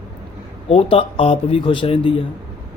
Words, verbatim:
ਉਹ ਤਾਂ ਆਪ ਵੀ ਖੁਸ਼ ਰਹਿੰਦੀ ਆ